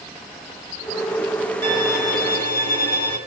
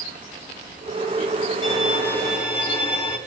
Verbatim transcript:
(no speech)